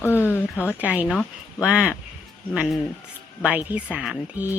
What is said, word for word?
เออท้อใจเนาะว่ามันใบที่สามที่